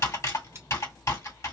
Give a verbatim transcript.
(no speech)